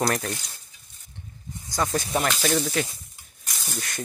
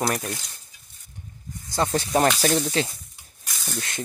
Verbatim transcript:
Comenta aí. Essa foice que tá mais cega do que o bexiga.